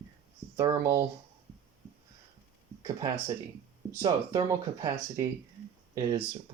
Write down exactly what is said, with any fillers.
thermal capacity. So thermal capacity is